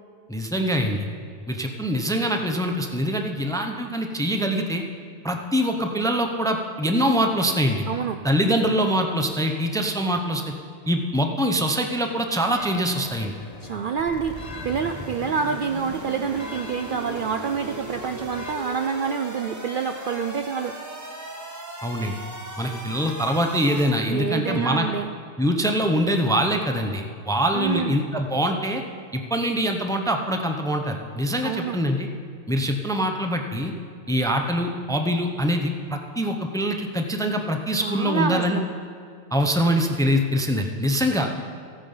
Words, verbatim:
నిజంగా అండి. మీరు చెప్తుంది నిజంగా నాకు నిజం అనిపిస్తుంది. ఎందుకంటే ఇలాంటివి కానీ చెయ్యగలిగితే ప్రతి ఒక్క పిల్లల్లో కూడా ఎన్నో మార్పులొస్తాయండి. అవును. తల్లిదండ్రుల్లో మార్పులొస్తాయి, టీచర్స్‌లో మార్పులొస్తాయి. ఈ మొత్తం ఈ సొసైటీలో కూడా చాలా చేంజెస్ ఒస్తాయండి. చాలా అండి. పిల్లలు పిల్లలు ఆరోగ్యంగా ఉంటే తల్లిదండ్రులకి ఇంకేం కావాలి? ఆటోమేటిక్‌గా ప్రపంచం అంతా ఆనందంగానే ఉంటుంది. పిల్లలు ఒక్కళ్ళుంటే చాలు. అవునండి. మనకి పిల్లల తర్వాతే ఏదైనా. ఎందుకంటే ఏదైనా మన అండి. ఫ్యూచర్‌లో ఉండేది వాళ్ళే కదండీ! వాళ్ళని హ్మ్. ఇంత బావుంటే ఇప్పటి నుండి ఎంత బావుంటే అప్పటికి అంత బావుంటారు. నిజంగా అవును. చెప్తానండి. మీరు చెప్తున్న మాటలు బట్టి ఈ ఆటలు, హాబీలు అనేది ప్రతి ఒక్క పిల్లలకి ఖచ్చితంగా ప్రతి స్కూల్‌లో చాలా ఉండాలని అవసరం. అవసరమనేసి తెలి తెలిసిందండి. నిజంగా